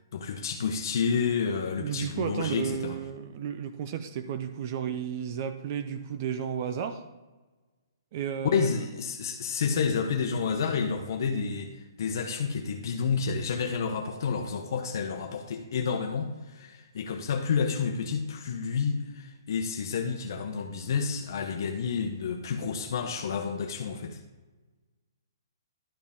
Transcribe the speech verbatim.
Donc le petit postier, euh, le petit Du coup, attends, boulanger, et cetera. le, le, le concept c'était quoi du coup? Genre ils appelaient du coup des gens au hasard et Ouais, euh, c'est c'est ça, ils appelaient des gens au hasard et ils leur vendaient des, des actions qui étaient bidons, qui allaient jamais rien leur rapporter, en leur faisant croire que ça allait leur rapporter énormément. Et comme ça, plus l'action est petite, plus lui et ses amis qui la ramenent dans le business allaient gagner une plus grosse marge sur la vente d'actions en fait.